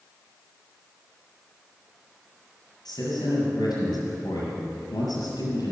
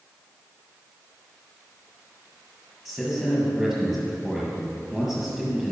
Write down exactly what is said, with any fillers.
Citizen of Britain is before you. Once a student in